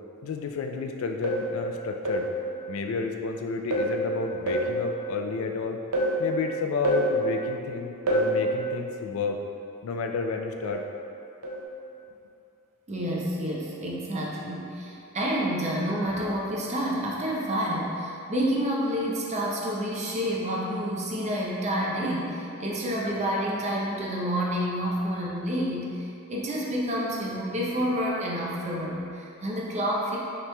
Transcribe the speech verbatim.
just differently structured, uh, structured. Maybe a responsibility isn't about waking up early at all. Maybe it's about waking thing, uh, making things work, no matter when you start. Yes, yes, exactly. And uh, no matter what we start, after a while, waking up late starts to reshape how you see the entire day. Instead of dividing time into the morning, afternoon, and late, it just becomes, you know, before work and after work. And the clock